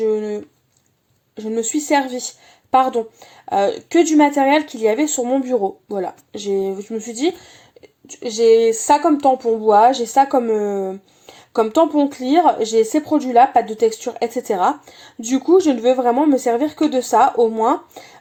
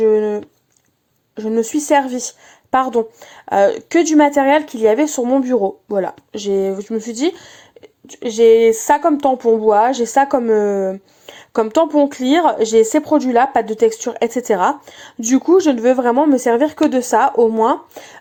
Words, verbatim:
je, je me suis servi, pardon, euh, que du matériel qu'il y avait sur mon bureau. Voilà, j'ai, je me suis dit, j'ai ça comme tampon bois, j'ai ça comme, euh, comme tampon clear, j'ai ces produits-là, pâte de texture, et cetera. Du coup, je ne veux vraiment me servir que de ça, au moins.